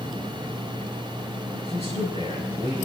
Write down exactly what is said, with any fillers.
He stood there and waited.